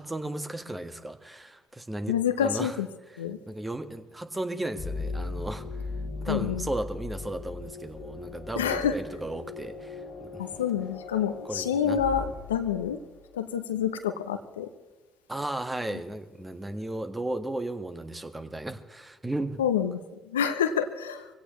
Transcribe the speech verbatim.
発音が難しくないですか？私何、難しいあの、なんかです。読め、発音できないんですよね。あの、多分うん。そうだと、みんなそうだと思うんですけども、なんか ダブリュー とか エル とかが多くて、あ、そうね。しかも、これ、子音な、がダブル二つ続くとかあって。ああ、はい、な、な、何を、どう、どう読むもんなんでしょうかみたいな。うんそうなんですよ。